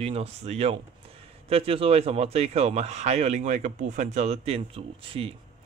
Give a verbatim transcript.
Arduino 使用。这就是为什么这一课我们还有另外一个部分叫做电阻器。